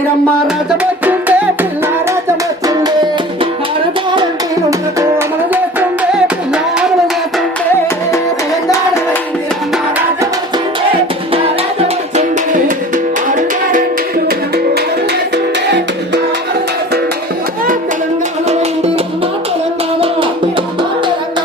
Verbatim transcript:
రాజమచ్చుండే పిల్ల రాజమచ్చుండే ఆడదారంటే నువ్వు అమలు చేస్తుండే పిల్ల అమలు చేస్తుండే తెలంగాణ వైంది రమ్మ రాజమచ్చుండే పిల్ల రాజమచ్చుండే ఆడదారంటే నువ్వు అమలు చేస్తుండే పిల్ల అమలు చేస్తుండే తెలంగాణ వైంది రమ్మ తెలంగాణ